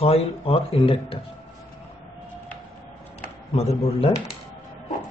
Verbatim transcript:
coil or inductor. Motherboard la